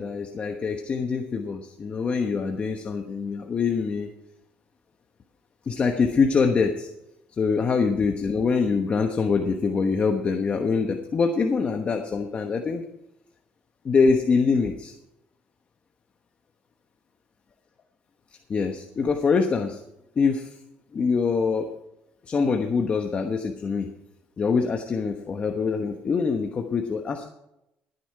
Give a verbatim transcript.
Uh, it's like exchanging favors. You know, when you are doing something, you are owing me. It's like a future debt. So how you do it, you know, when you grant somebody a favor, you help them, you are owing them. But even at that, sometimes I think there is a limit. Yes, because for instance, if you're somebody who does that, let's say to me, you're always asking me for help, always asking, even in the corporate world, ask